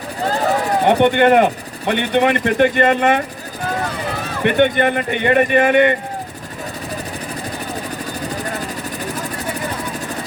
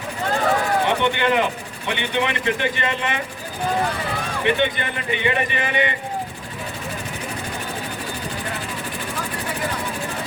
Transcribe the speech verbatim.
ఆపొద్దు కదా. మళ్ళీ యుద్ధమాన్ని పెద్దకు చేయాలన్నా, పెద్దకు చేయాలంటే ఏడ చేయాలి?